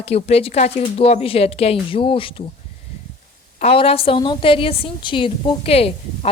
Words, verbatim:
aqui o predicativo do objeto, que é injusto, a oração não teria sentido. Por quê?